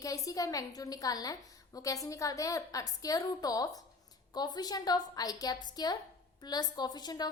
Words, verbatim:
है, इसी का मैग्नीट्यूड निकालना है। वो कैसे निकालते हैं, square root of coefficient of I cap square plus coefficient of